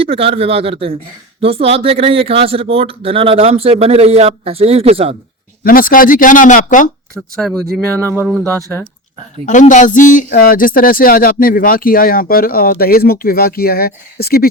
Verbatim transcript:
प्रकार विवाह करते हैं। दोस्तों आप देख रहे हैं ये खास रिपोर्ट धनाला धाम से, बनी रही है आप ऐसे के साथ। नमस्कार जी, क्या नाम है आपका? साहब जी, मेरा नाम अरुण दास है। अरुण दास जी, जिस तरह से आज आपने विवाह किया यहाँ पर, दहेज मुक्त विवाह किया है, इसके